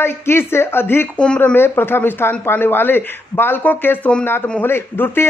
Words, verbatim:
इक्कीस से अधिक उम्र में प्रथम स्थान पाने वाले बालकों के सोमनाथ मोहले, द्वितीय